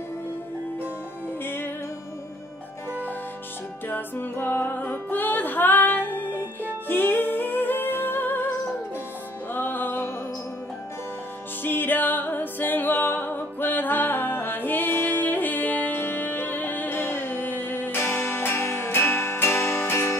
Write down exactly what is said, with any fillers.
She doesn't walk with high heels. Oh, she doesn't walk with high heels.